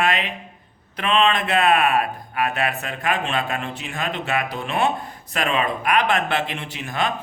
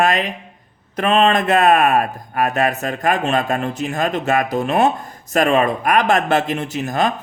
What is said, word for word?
ત્રણ ઘાત, આધાર સરખા, ગુણાકારનું ચિહ્ન તો ઘાતોનો સરવાળો. આ બાદબાકીનું ચિહ્ન